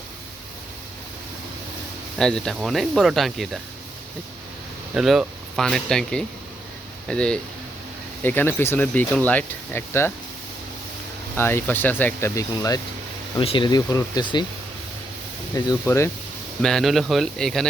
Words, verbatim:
এই যেটা অনেক বড় ট্যাঙ্কি, এটা হলো পানির ট্যাঙ্কি। এই যে এখানে পিছনের বিকন লাইট একটা, আর এই পাশে আছে একটা বিকন লাইট। আমি সিঁড়ি দিয়ে উপরে উঠতেছি। এই যে উপরে ম্যানুয়াল হুইল, এখানে